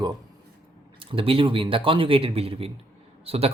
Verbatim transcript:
the bilirubin, the conjugated bilirubin. So the